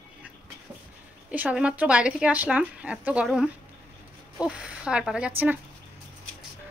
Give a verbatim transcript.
এই সবে মাত্র বাইরে থেকে আসলাম, এত গরম, উফ আর পারা যাচ্ছে না।